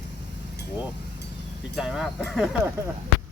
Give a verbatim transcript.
โหดีใจมาก